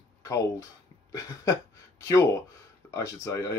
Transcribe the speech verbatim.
cold cure, I should say.